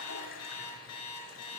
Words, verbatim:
(no speech)